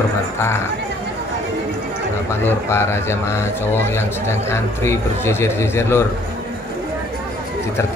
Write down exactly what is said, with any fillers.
Mantap. Berapa lur para jamaah cowok yang sedang antri berjejer-jejer lur. Ditertib